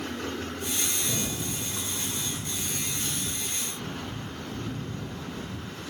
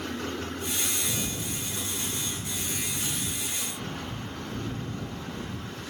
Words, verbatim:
(no speech)